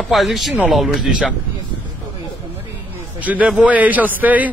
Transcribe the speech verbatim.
Rapaz, e se não lá, Luz dice? Și de voie aici să stai?